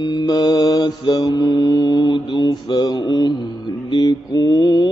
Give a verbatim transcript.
أما ثمود فأهلكوا